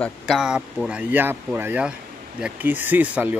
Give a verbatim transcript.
Acá, por allá, por allá. De aquí sí salió.